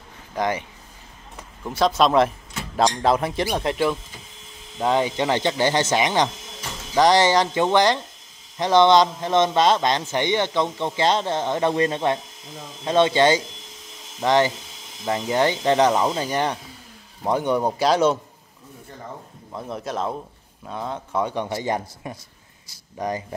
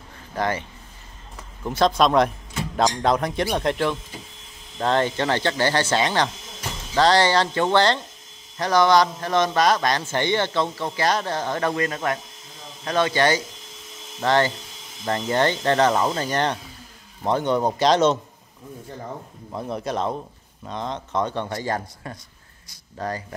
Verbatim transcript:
Đây, cũng sắp xong rồi. Đầm đầu tháng chín là khai trương. Đây, chỗ này chắc để hải sản nè. Đây anh chủ quán. Hello anh, hello anh Bá, bạn sĩ câu câu cá ở Darwin nè các bạn. Hello. Hello chị. Đây, bàn ghế, đây là lẩu này nha. Mỗi người một cái luôn. Mỗi người cái lẩu. Mỗi người cái lẩu. Đó, khỏi còn phải dành. Đây.